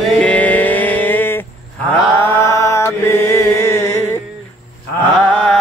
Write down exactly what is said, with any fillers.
Happy, happy, happy.